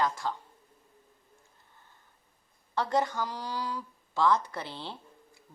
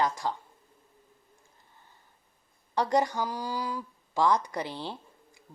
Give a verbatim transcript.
था। अगर हम बात करें